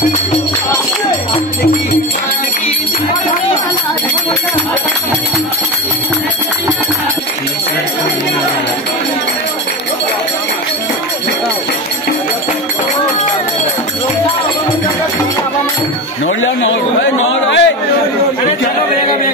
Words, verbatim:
No, no, no, no, no, no.